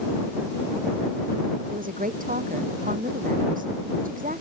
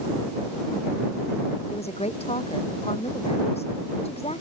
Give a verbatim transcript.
He was a great talker on River Riders, which exactly